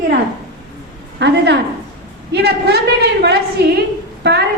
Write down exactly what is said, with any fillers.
அதுதான் இவர் குழந்தைகளின் வளர்ச்சி